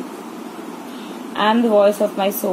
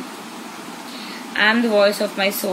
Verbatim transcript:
I am the voice of my soul.